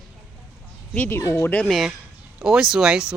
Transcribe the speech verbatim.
วิดีโอเด้อแม่โอ้ยสวย